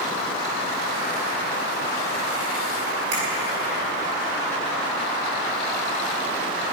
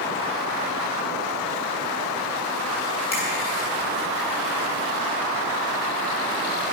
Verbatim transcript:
(no speech)